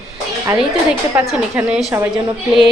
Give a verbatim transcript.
আর এই তো দেখতে পাচ্ছেন এখানে সবার জন্য প্লেট